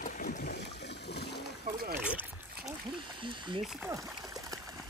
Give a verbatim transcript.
바로 가야 돼. 어, 그래, 메스다.